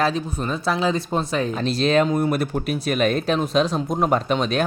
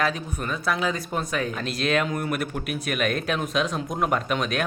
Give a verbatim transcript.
आधीपासूनच चांगला रिस्पॉन्स आहे आणि जे या मूवी मध्ये पोटेन्शियल आहे त्यानुसार संपूर्ण भारतामध्ये